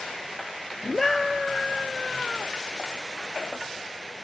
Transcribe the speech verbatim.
No!